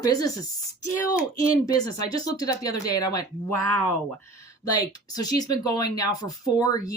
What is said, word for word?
business is still in business. I just looked it up the other day and I went, wow. Like, so she's been going now for four